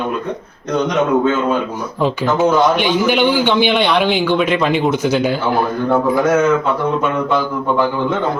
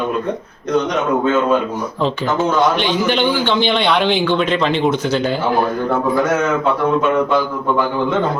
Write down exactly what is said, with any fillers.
உங்களுக்கு இது வந்து நம்ம உபயோகமா இருக்குமா? ஓகே. நம்ம ஒரு ஆறு இந்த அளவுக்கு கம்மியெல்லாம் யாருமே இன்குபேட்டரே பண்ணி கொடுத்தது இல்லை. ஆமா, இது நம்ம விலை பார்த்தவங்க பார்க்கறதுல நம்ம